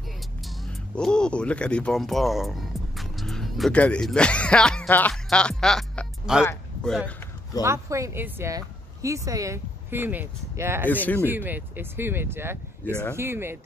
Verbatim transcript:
Ooh, look at the bum bum. Look at it. Right. I, wait, so my point is, yeah, he's saying humid, yeah, as it's in humid. humid. It's humid, yeah. It's yeah. humid.